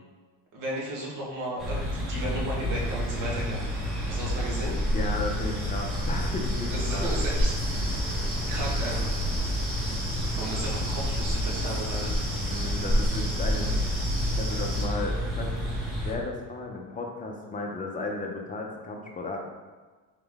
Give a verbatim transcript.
Werden die versucht nochmal, äh, die werden nochmal die Welt damit so weitergehen. Hast du das mal gesehen? Ja, das finde ich krass. Das ist, das ist echt krank einfach. Und das ist auch im Kopf, das ist das teilweise. Das ist wirklich eine, ich hatte das mal, wer das mal im Podcast meinte, das ist eine der brutalsten Kampfsportarten.